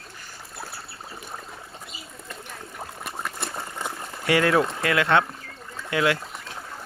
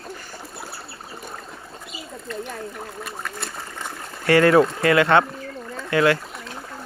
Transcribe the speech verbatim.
เฮเลยลูกเฮเลยครับเฮเลย